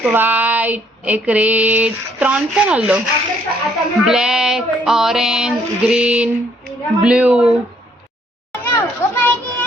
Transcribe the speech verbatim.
White, એક red, ત્રણ છે ને લો, બ્લેક, ઓરેન્જ, ગ્રીન, બ્લુ.